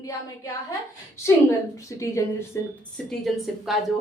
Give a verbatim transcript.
India में क्या है, सिंगल सिटीजन सिटीजनशिप का जो